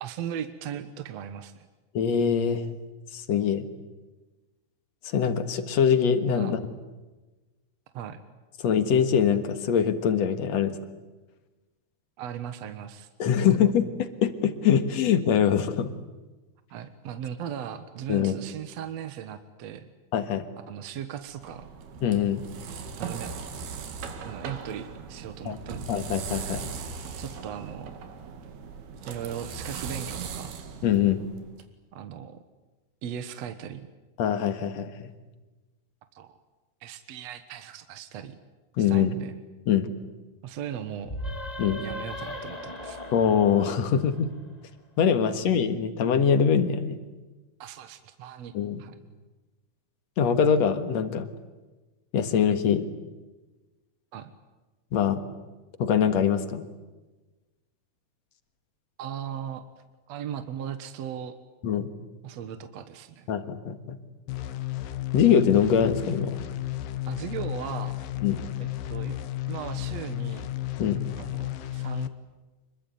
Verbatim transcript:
遊んで行った時もありますね。ええー、すげえ。それなんかし正直、なんだ、はい。その一日でなんかすごい吹っ飛んじゃうみたいなのあるんですか？ あります、あります。なるほど。はい。まあでもただ、自分ちょっとうん。新さんねん生になって、はいはい。あの、就活とか、うんうん。あのね、あの、エントリーしようと思ったんですけど、はいはいはいはい。ちょっとあの、いろいろ資格勉強とか、うんうん。あの、イーエス 書いたり、あ、はいはいはいはい。あと、エスピーアイ 対策とかしたりしたいんで、うんうん。うん。まあ、そういうのもうん。やめようかなと思ってます。おー。まあでもまあ趣味ね、たまにやる分にはね。あ、そうですね。たまに。うん。はい。でも他とか、なんか、休みの日、はい。まあ、他になんかありますか？ああ、今友達とうん。遊ぶとかですね。はいはいはいはい。授業ってどんくらいなんですか、今は？あ、授業は、うん。えっと、い今は週に、うん。あの、さん、